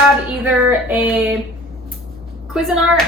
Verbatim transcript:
have either a Cuisinart